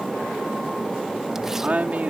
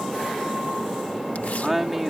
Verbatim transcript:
I mean,